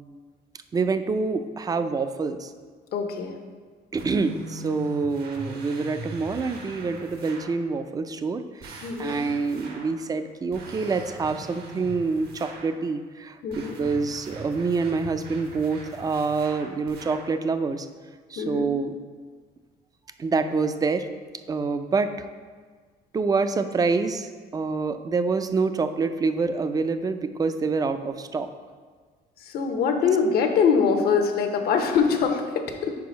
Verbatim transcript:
We went to have waffles. Okay. So we were at a mall and we went to the Belgian waffle store and we said, ki, okay, let's have something chocolatey because uh, me and my husband both are, you know, chocolate lovers. So that was there. Uh, but to our surprise, uh, there was no chocolate flavor available because they were out of stock. So what do you get in waffles like apart from chocolate?